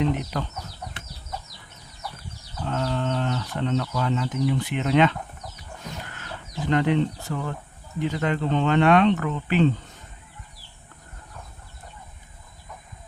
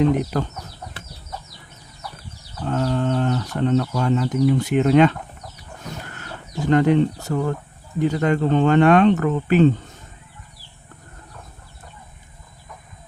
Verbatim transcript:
dito. Uh, sana nakuha natin yung zero nya dito natin. So dito tayo gumawa ng grouping.